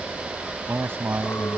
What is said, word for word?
More smiling.